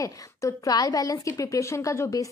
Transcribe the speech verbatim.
तो trial balance की preparation का जो बेसिक